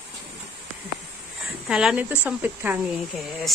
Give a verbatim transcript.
Dalan itu sempit gange, guys.